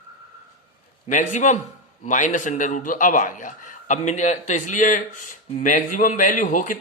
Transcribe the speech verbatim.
Maximum minus under root, अब आ गया। अब तो इसलिए मैक्सिमम वैल्यू हो कितनी